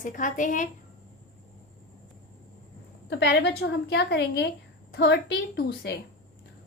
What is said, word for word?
सिखाते हैं। तो प्यारे बच्चों हम क्या करेंगे थर्टी टू से,